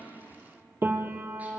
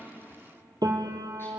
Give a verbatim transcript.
(no speech)